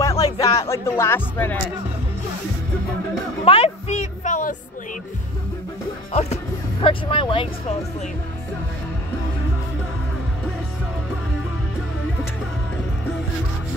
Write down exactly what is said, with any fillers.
went like that, like the last minute. My feet fell asleep. Oh, correction, my legs fell asleep.